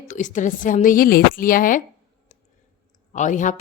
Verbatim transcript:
तो इस तरह से हमने ये लेस लिया है और यहाँ